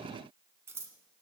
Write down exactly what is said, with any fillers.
(no speech)